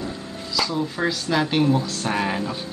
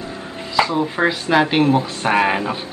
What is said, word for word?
So, first nating buksan, of